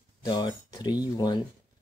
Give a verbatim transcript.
dot three one